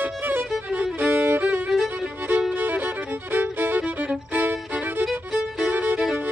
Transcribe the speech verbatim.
(no speech)